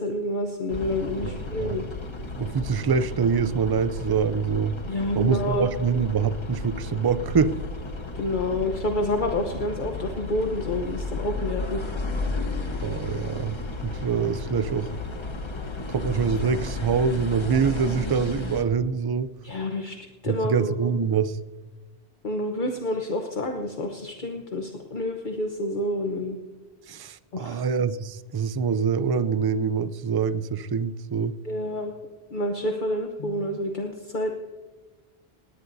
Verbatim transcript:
irgendwas und der will halt nicht spielen. Auch viel zu schlecht, dann jedes Mal Nein zu sagen. So. Ja, man genau. muss mal spielen, aber hat nicht wirklich so Bock. Genau, ich glaube, das rammert auch so ganz oft auf dem Boden, so, das ist dann auch nervig. Oh, ja, und das ist vielleicht auch, kommt nicht mehr so direkt zu Hause, man wählt er sich da überall hin, so. Ja, der stinkt immer. Die ganze Wohnung nass. Und du willst mir auch nicht so oft sagen, dass es stinkt, dass es auch unhöflich ist und so. Und dann, ah ja, das ist, das ist immer sehr unangenehm, jemand zu sagen, dass er stinkt, so. Ja, mein Chef hat ja Mitbewohner, also die ganze Zeit